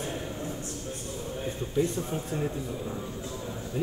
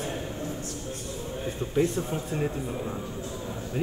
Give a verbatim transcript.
desto besser funktioniert die Membran.